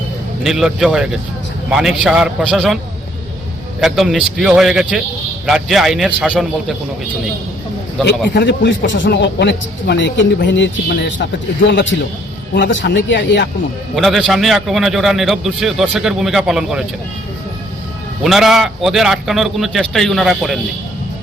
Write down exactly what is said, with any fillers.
নির্লজ্জ হয়ে গেছে। মানিক সাহার প্রশাসন একদম নিষ্ক্রিয় হয়ে গেছে। রাজ্যে আইনের শাসন বলতে কোনো কিছু নেই। ধন্যবাদ। এখানে যে পুলিশ প্রশাসন অনেক মানে কেন্দ্রীয় বাহিনীর মানে জওয়ানরা ছিল, ওনাদের সামনে কি এই আক্রমণ? ওনাদের সামনে আক্রমণ আছে। ওরা নীরব দর্শকের ভূমিকা পালন করেছেন। ওনারা ওদের আটকানোর কোনো চেষ্টাই ওনারা করেননি।